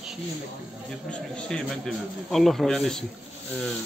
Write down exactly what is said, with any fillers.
Kişi yemek veriyor. yetmiş bin kişiye yemek de veriliyor. Allah razı olsun. Yani, e,